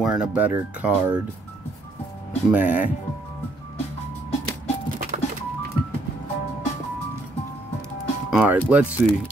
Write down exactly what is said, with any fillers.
wearing a better card. Meh. Alright, let's see.